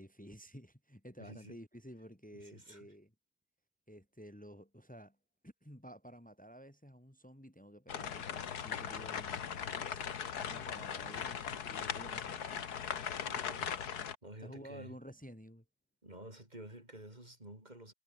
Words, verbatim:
Difícil, está bastante Ese- difícil porque ese- eh, este, lo, o sea, pa- para matar a veces a un zombie tengo que pegarle muy bien, ¿cómo para matar a alguien efectivamente. No, ¿Te has fíjate jugado que, algún Resident Evil? no, eso te iba a decir que de esos nunca los